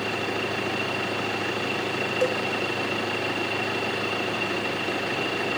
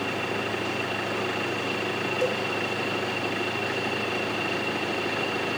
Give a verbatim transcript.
(no speech)